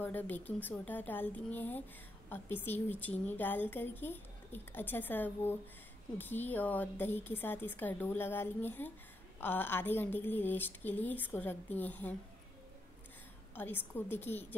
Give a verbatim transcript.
Powder, baking soda डाल दिए हैं और पिसी हुई चीनी डाल करके एक अच्छा सा वो घी और दही के साथ इसका डो लगा लिए हैं और आधे घंटे के लिए रेस्ट के लिए इसको रख दिए हैं। और इसको देखिए